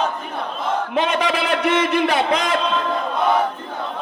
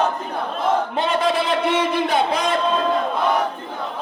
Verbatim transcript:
মমতা ব্যানার্জি জিন্দাবাদ।